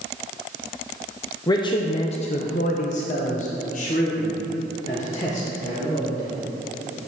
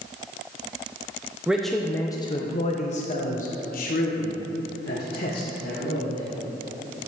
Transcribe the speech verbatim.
Richard meant to employ these fellows shrewdly and to test their loyalty.